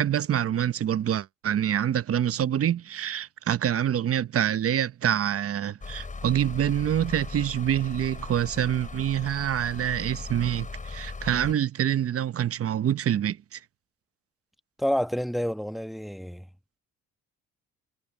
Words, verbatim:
بحب اسمع رومانسي برضو. يعني عندك رامي صبري، آه، كان عامل اغنيه بتاع اللي هي بتاع آه، واجيب بنوته تشبه لك واسميها على اسمك. كان عامل الترند ده وما كانش موجود في البيت. طلع ترند، ايوه الاغنيه دي.